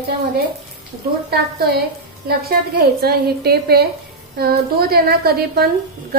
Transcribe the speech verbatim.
त्याच्यामध्ये दूध टाकतोय. लक्षात घ्यायचं ही टिप आहे, दूध आहे ना कधी पण